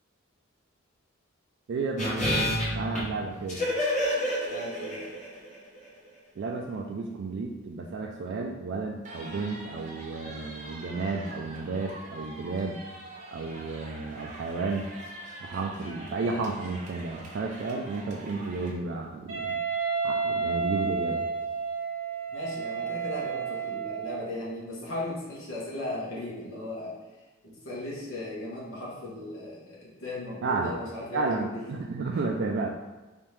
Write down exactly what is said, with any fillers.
ايه يا ابني عامل ايه؟ تعالى نعمل لعبة كده. لعبة اسمها اتوبيس كومبليت، بسألك سؤال: ولد أو بنت أو آه، جماد أو نبات أو بلاد أو آه، أو حيوان بحرف ال- في أي حرف من الكلمات. بسألك سؤال وأنت تقوم تجاوبني بقى على ال- يعني تجيب الإجابة. ماشي، انا كده كده هجرب في اللعبه دي يعني، بس حاول ما تسالش اسئله غريبه، اللي هو ما تسالش جماد بحرف ال- التاء الممدوده فعلا ومش عارف ايه والحاجات فعلا دي. ولا تبقى